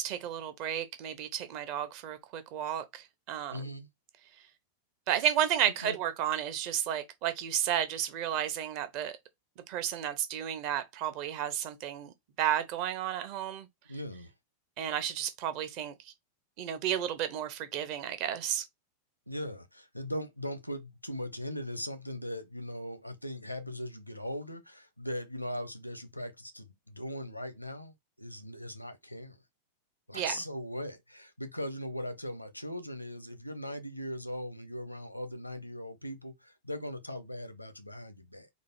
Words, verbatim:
take a little break, maybe take my dog for a quick walk. Um, Mhm. but I think one thing I could Yeah. work on is just like like you said, just realizing that the the person that's doing that probably has something bad going on at home, Yeah. and I should just probably think, you know, be a little bit more forgiving, I guess. Yeah, and don't don't put too much in it. It's something that you know I think happens as you get older. That you know I would suggest you practice to doing right now is is not caring. Like, Yeah. so what? Because you know what I tell my children is if you're ninety years old and you're around other ninety year old people, they're going to talk bad about you behind your back.